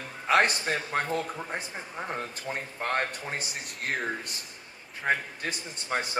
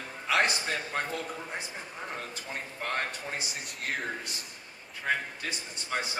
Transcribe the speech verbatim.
I spent my whole career, I spent, I don't know, twenty-five, twenty-six years trying to distance myself